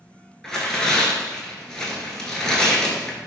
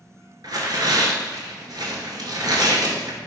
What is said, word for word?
(no speech)